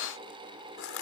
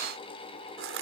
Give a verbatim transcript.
(no speech)